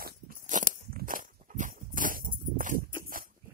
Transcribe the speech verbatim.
(no speech)